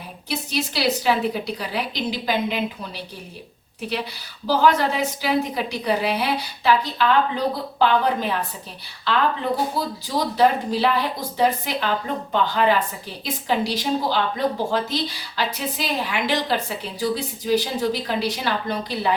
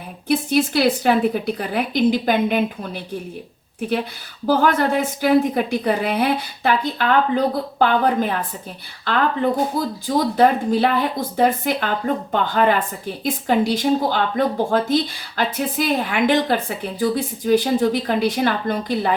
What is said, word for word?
हैं। किस चीज़ के स्ट्रेंथ इकट्ठी कर रहे हैं? इंडिपेंडेंट होने के लिए, ठीक है। बहुत ज़्यादा स्ट्रेंथ इकट्ठी कर रहे हैं ताकि आप लोग पावर में आ सकें, आप लोगों को जो दर्द मिला है उस दर्द से आप लोग बाहर आ सकें, इस कंडीशन को आप लोग बहुत ही अच्छे से हैंडल कर सकें। जो भी सिचुएशन, जो भी कंडीशन आप लोगों की लाइफ